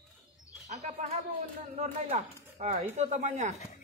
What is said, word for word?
Angkat paha dong, Nurnaila. Ah, itu temannya.